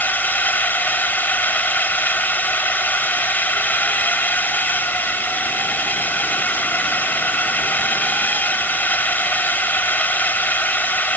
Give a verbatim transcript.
(no speech)